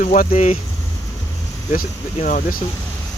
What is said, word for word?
what they this you know this is